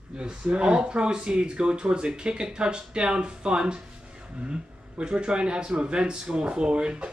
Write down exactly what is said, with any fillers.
Yes, sir. All proceeds go towards the Kick a Touchdown Fund, mm-hmm. which we're trying to have some events going forward.